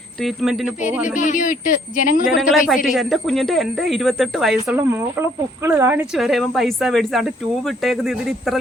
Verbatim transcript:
ട്രീറ്റ്മെന്റിന് ജനങ്ങളെ പറ്റിച്ച് എന്റെ കുഞ്ഞിന്റെ എന്റെ ഇരുപത്തെട്ട് വയസ്സുള്ള മോക്കളെ പൊക്കിള് കാണിച്ചു വരെ ഇവൻ പൈസ മേടിച്ചാണ്ട് ട്യൂബ് ഇട്ടേക്കുന്നത് ഇതിന് ഇത്ര